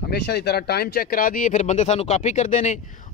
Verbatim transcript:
हमेशा की तरह टाइम चेक करा दिए, फिर बंदे सानू कापी करते हैं।